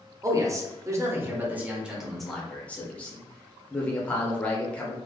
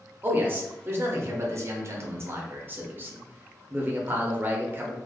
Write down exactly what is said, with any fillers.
Oh, yes. There's nothing here but this young gentleman's library, said Lucy, moving a pile of ragged covered